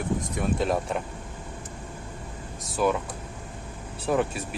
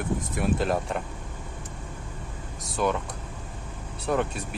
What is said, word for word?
вентилятора сорок. сорок із